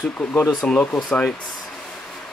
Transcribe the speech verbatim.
to go to some local sites